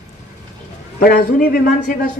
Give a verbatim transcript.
पण अजूनही विमानसेवा